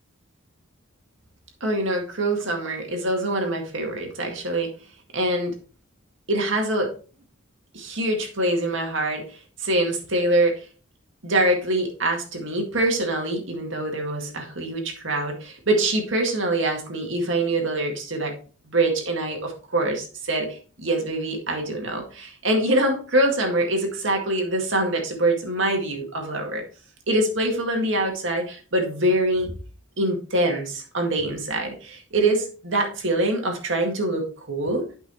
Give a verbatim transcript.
Oh, you know, Cruel Summer is also one of my favorites actually, and it has a huge place in my heart since Taylor directly asked me personally, even though there was a huge crowd, but she personally asked me if I knew the lyrics to that bridge, and I, of course, said, yes, baby, I do know. And you know, Cruel Summer is exactly the song that supports my view of Lover. It is playful on the outside, but very intense on the inside. It is that feeling of trying to look cool